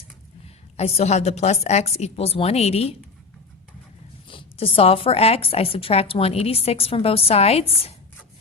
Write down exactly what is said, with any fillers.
I still have the plus x equals one hundred eighty. To solve for x, I subtract one hundred eighty-six from both sides.